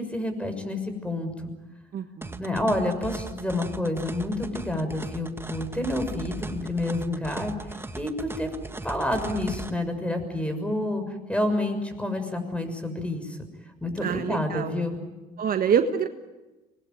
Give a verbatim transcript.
se repete nesse ponto, Uhum. né. Olha, posso te dizer uma coisa? Muito obrigada, viu, por ter me ouvido em primeiro lugar e por ter falado nisso, né, da terapia. Eu vou realmente conversar com ele sobre isso. Muito Ah, obrigada, legal. viu. Olha, eu que